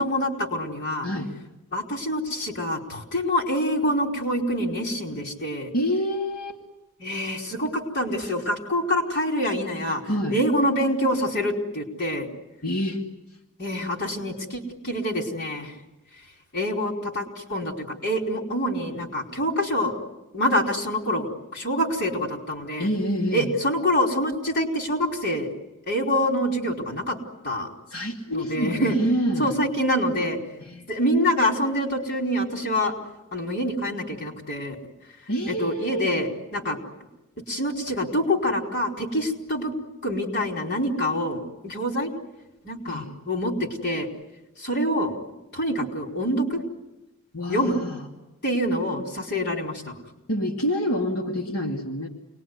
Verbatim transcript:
供だった頃には、はい。私の父がとても英語の教育に熱心でしえて、え。えー、すごかったんですよ。学校から帰るや否や、はい。英語の勉強をさせるって言って、ええ。えー、私につきっきりでですね、英語を叩き込んだというか、えー、主になんか教科書、まだ私その頃小学生とかだったのええで、ええ、えその頃、その時代って小学生、英語の授業とかなかった最近のですで、そう、ね。最近なので、でみんなが遊んでる途中に私はあのもう家に帰んなきゃいけなくて、ええっと、家え。で、なんか、うちの父がどこからかテキストブックみたいな何かを、教材なんかを持ってきて、それをとにかく音読わ読むっあ。ていうのをさせられました。でもいきなりは音読できないですよね。